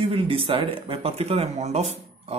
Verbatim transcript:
you will decide a particular amount of